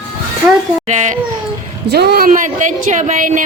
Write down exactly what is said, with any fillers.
જો અમારા તચ્છાભાઈ ને